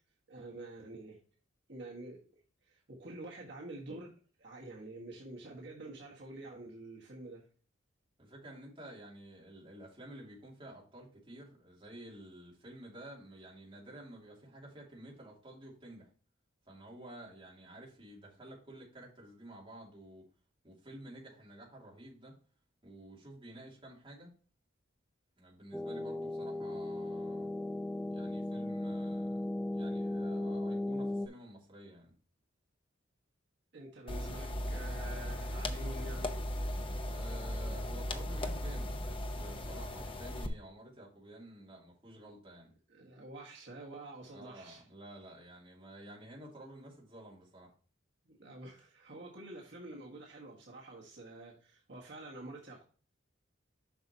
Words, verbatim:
آآ ما يعني ما م وكل واحد عامل دور ع يعني مش مش بجد أنا مش عارف أقول إيه عن الفيلم ده. الفكرة إن أنت يعني ال الأفلام اللي بيكون فيها أبطال كتير زي الفيلم ده م يعني نادرًا ما بيبقى في حاجة فيها كمية الأبطال دي وبتنجح، فإن هو يعني عارف يدخّل لك كل الcharacters دي مع بعض و وفيلم نجح النجاح الرهيب ده، وشوف بيناقش كام حاجة، بالنسبة لي برضه بصراحة يعني فيلم يعني آآ أيقونة في السينما المصرية يعني. أنت بالنسبة لك علي مين يعني؟ آآ هو تراب الماس جامد، بس بصراحة التاني عمارة يعقوبيان لأ ما فيهوش غلطة يعني. لأ وحش ها، وقع قصاد وحش. آه، لا، لأ، يعني ما يعني هنا تراب الماس اتظلم بصراحة. لأ هو كل الأفلام اللي موجودة حلوة بصراحة، بس هو فعلًا عمارة يعقوبيان